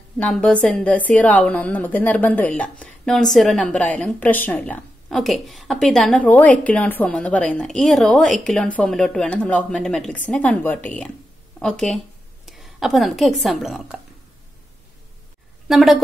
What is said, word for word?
Numbers എന്ത് zero ആവണമെന്ന് നമുക്ക് നിർബന്ധമില്ല. നോൺ സീറോ നമ്പർ ആയാലും പ്രശ്നമില്ല. ഓക്കെ, അപ്പൊ ഇതാണ് റോ എക്കലോൺ ഫോം എന്ന് പറയുന്നത്. ഈ റോ എക്കലോൺ ഫോമിലോട്ട് വേണം നമ്മൾ ഓഗ്മെന്റ് മാട്രിക്സിനെ കൺവേർട്ട് ചെയ്യാൻ. ഓക്കെ, അപ്പൊ നമുക്ക് എക്സാമ്പിൾ നോക്കാം. നമ്മുടെ